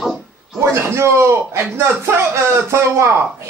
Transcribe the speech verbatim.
ونحن عندنا ثروة